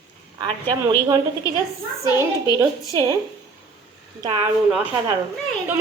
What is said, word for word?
আর যা মুড়ি ঘন্ট থেকে যা সেন্ট বেরোচ্ছে, দারুণ, অসাধারণ।